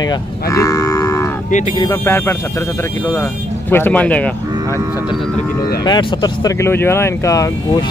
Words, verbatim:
हाँ जी, ये तकरीबन पैंठ पैंठ सत्तर सत्तर किलो का गोश्त मान जाएगा। हाँ जी, सत्तर सत्तर किलो पैंठ सत्तर सत्तर किलो जो है ना इनका गोश्त